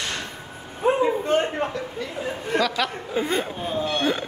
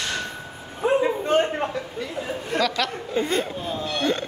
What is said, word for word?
Gue di mati.